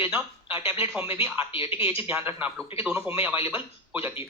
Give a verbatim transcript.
ना tablet form में भी आती है, ठीक है, ये चीज ध्यान रखना आप लोग, ठीक है, दोनों फॉर्म में अवेलेबल हो जाती है।